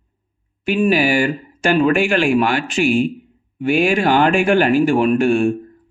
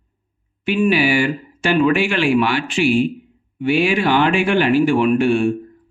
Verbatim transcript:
பின்னர் தன் உடைகளை மாற்றி வேறு ஆடைகள் அணிந்து கொண்டு